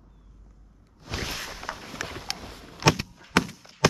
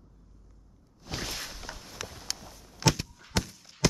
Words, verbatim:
(no speech)